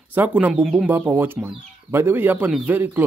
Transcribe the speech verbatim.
Sasa kuna mbumbumba hapa watchman. By the way, hapa ni very close.